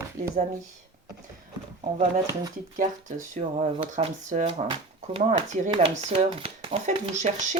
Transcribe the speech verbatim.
les amis. On va mettre une petite carte sur euh, votre âme sœur. Comment attirer l'âme sœur? En fait, vous cherchez